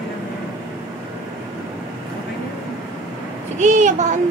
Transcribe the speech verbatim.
Sige, yabaan